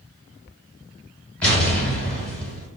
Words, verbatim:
(no speech)